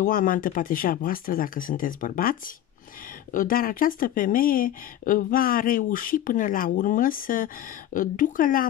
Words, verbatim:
O amantă poate și a voastră dacă sunteți bărbați, dar această femeie va reuși până la urmă să ducă la